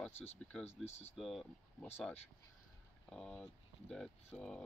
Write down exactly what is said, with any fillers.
process, because this is the massage uh, that uh,